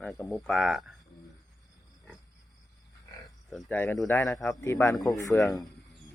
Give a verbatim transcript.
มากับหมูป่าสนใจกันดูได้นะครับที่บ้านโคกเฟือง